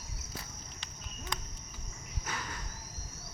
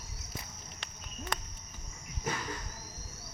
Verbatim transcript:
(no speech)